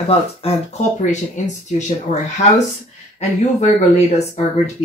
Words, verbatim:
about a corporation, institution, or a house, and you Virgo ladies are going to be